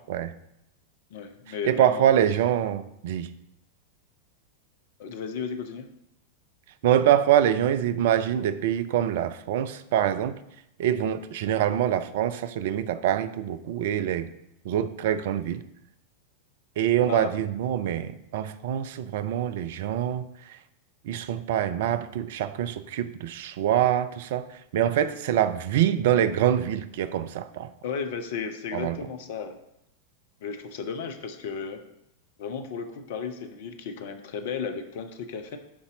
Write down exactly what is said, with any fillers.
Ouais. Ouais, Et mais parfois, les gens disent. vas-y, vas-y, continue. Non, et parfois, les gens, ils imaginent des pays comme la France, par exemple, et vont, généralement, la France, ça se limite à Paris pour beaucoup et les autres très grandes villes. Et on va dire, Ah, non, mais en France, vraiment, les gens, ils sont pas aimables, tout- chacun s'occupe de soi, tout ça. Mais en fait, c'est la vie dans les grandes villes qui est comme ça, parfois, ouais, bah, c'est c'est exactement normalement. ça. Mais je trouve ça dommage parce que vraiment pour le coup, Paris c'est une ville qui est quand même très belle avec plein de trucs à faire.